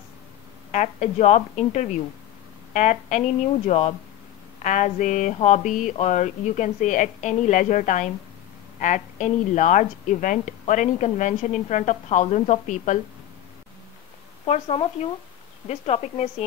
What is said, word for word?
at a job interview, at any new job, as a hobby, or you can say at any leisure time, at any large event or any convention in front of thousands of people. For some of you, this topic may seem